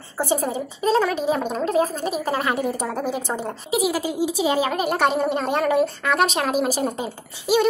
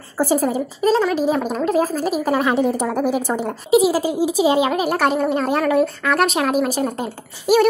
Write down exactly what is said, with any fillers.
Questions വരും. ഇതെല്ലാം നമ്മൾ ഡീൽ ചെയ്യാൻ പഠിക്കണം. ഇവിടെ റിയാസ് നല്ല രീതിയിൽ തന്നെയാണ് ഹാൻഡിൽ ചെയ്തിട്ടുള്ളത് വീഡിയോ ചോദ്യങ്ങൾ. ഈ ജീവിതത്തിൽ ഇടിച്ചു കയറി അവരുടെ എല്ലാ കാര്യങ്ങളും ഇങ്ങനെ അറിയാനുള്ള ഒരു ആകാംക്ഷയാണ് ആദ്യം മനുഷ്യൻ നിർത്തേണ്ടത്. ഈ ഒരു